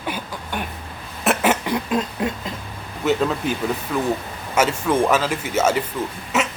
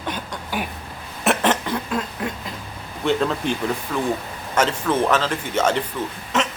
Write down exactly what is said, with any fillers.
Wait, let me people the flow. At the flow, another video, at the flow.